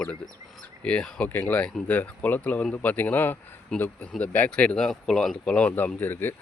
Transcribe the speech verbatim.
தேவைப்படுது. ஏ ஓகேங்களா. இந்த குளத்தில் வந்து பார்த்திங்கன்னா இந்த இந்த பேக் சைடு தான் குளம், அந்த குளம் வந்து அமைஞ்சிருக்கு.